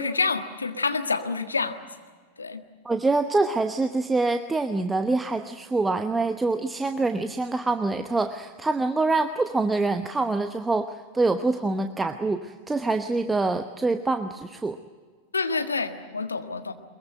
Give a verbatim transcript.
是这样，就是他们角度是这样子，对。我觉得这才是这些电影的厉害之处吧，因为就一千个人有一千个哈姆雷特，它能够让不同的人看完了之后都有不同的感悟，这才是一个最棒之处。对对对，我懂我懂。